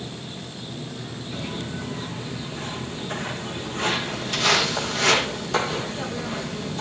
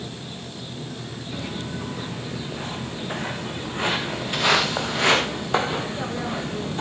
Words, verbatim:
(no speech)